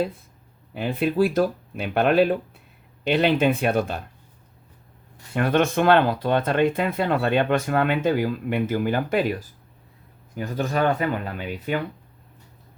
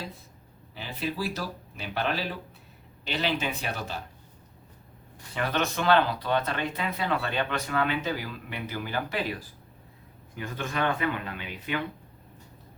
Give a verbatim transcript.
en el circuito en paralelo es la intensidad total. Si nosotros sumáramos toda esta resistencia nos daría aproximadamente veintiún mil amperios. Si nosotros ahora hacemos la medición